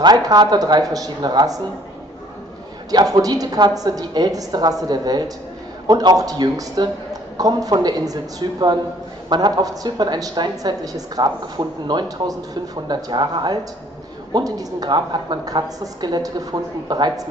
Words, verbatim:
Drei Kater, drei verschiedene Rassen. Die Aphrodite-Katze, die älteste Rasse der Welt und auch die jüngste, kommt von der Insel Zypern. Man hat auf Zypern ein steinzeitliches Grab gefunden, neuntausendfünfhundert Jahre alt. Und in diesem Grab hat man Katzenskelette gefunden, bereits